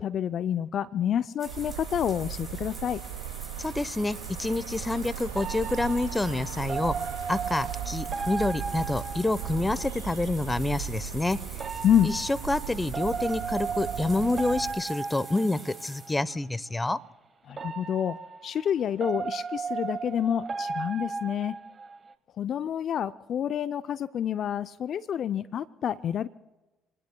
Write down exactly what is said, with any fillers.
食べればいいのか、目安の決め方を教えてください。そうですね。いちにち さんびゃくごじゅうグラム 以上の野菜を赤、黄、緑など色を組み合わせて食べるのが目安ですね。うん、いっ食あたり両手に軽く山盛りを意識すると無理なく続きやすいですよ。なるほど。種類や色を意識するだけでも違うんですね。子供や高齢の家族にはそれぞれに合った選び